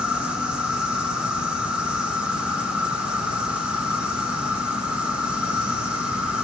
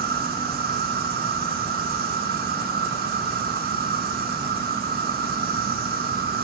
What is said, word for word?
(no speech)